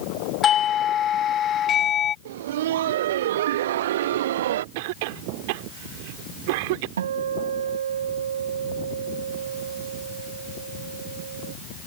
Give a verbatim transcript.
(no speech)